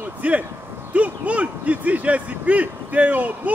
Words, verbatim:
Dieu, tout le monde qui dit Jésus-Christ, c'est un